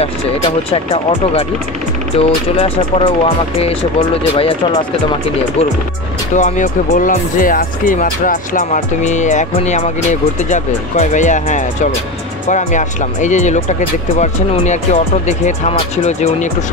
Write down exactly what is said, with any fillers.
আসছে, এটা হচ্ছে একটা অটো গাড়ি। তো চলে আসার পরে ও আমাকে এসে বললো যে ভাইয়া চলো আজকে তোমাকে নিয়ে ঘুরবো। তো আমি ওকে বললাম যে আজকেই মাত্র আসলাম আর তুমি এখনই আমাকে নিয়ে ঘুরতে যাবে? কয় ভাইয়া হ্যাঁ চলো। পরে আমি আসলাম, এই যে যে লোকটাকে দেখতে পাচ্ছেন উনি আর কি অটো দেখে থামাচ্ছিল যে উনি একটু